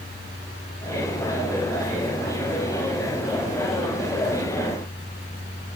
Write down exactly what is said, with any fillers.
(no speech)